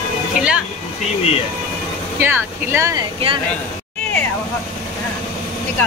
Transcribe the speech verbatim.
खिला हुई है क्या? खिला है क्या है?